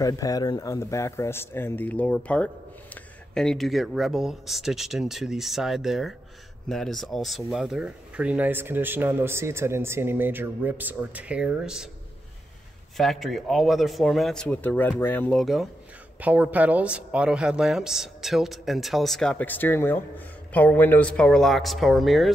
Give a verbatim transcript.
tread pattern on the backrest and the lower part. And you do get Rebel stitched into the side there. And that is also leather. Pretty nice condition on those seats. I didn't see any major rips or tears. Factory all-weather floor mats with the red Ram logo. Power pedals, auto headlamps, tilt and telescopic steering wheel. Power windows, power locks, power mirrors.